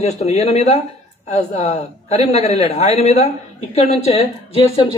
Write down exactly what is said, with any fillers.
చేస్తున్న ఈయన మీద కరీంనగర్ వెళ్ళాడు, ఆయన మీద ఇక్కడ నుంచే జిహెచ్ఎంసీ